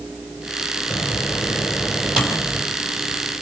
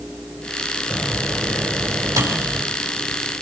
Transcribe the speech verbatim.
(no speech)